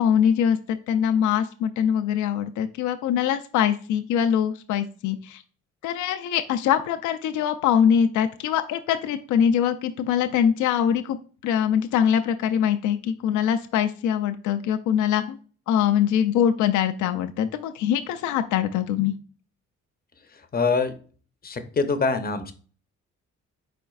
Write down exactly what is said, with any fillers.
पाहुणे जे असतात त्यांना मांस, मटण वगैरे आवडतं किंवा कोणाला स्पायसी किंवा लो स्पायसी. तर अ, हे अशा प्रकारचे जेव्हा पाहुणे येतात किंवा एकत्रितपणे जेव्हा की तुम्हाला त्यांच्या आवडी खूप प्र म्हणजे चांगल्या प्रकारे माहीत आहे, की कोणाला स्पायसी आवडतं किंवा कोणाला अ, म्हणजे गोड पदार्थ आवडतात. तर मग हे कसं हाताळता तुम्ही? अ, शक्यतो काय आहे ना, आमच्या